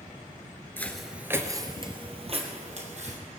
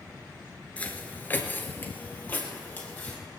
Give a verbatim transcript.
(no speech)